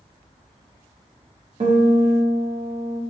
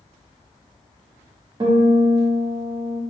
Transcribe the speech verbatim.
(no speech)